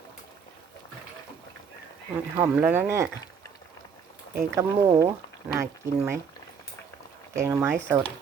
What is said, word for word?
หอมแล้วนะเนี่ยแกงกับหมูน่ากินไหมแกงหน่อไม้สด